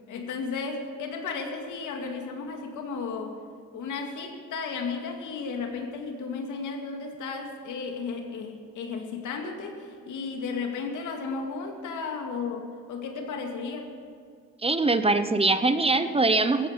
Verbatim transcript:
Entonces, ¿qué te parece si organizamos así como una cita de amigas y de repente y tú me enseñas dónde estás eh, eh, ejercitándote y de repente lo hacemos juntas o, o qué te parecería? Y me parecería genial, podríamos